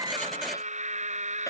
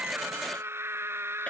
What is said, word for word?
(no speech)